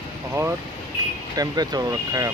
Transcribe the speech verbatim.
और टेम्परेचर रखा है।